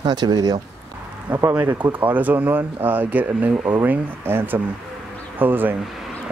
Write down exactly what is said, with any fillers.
Not too big a deal. I'll probably make a quick AutoZone run, uh, get a new O-ring and some hosing.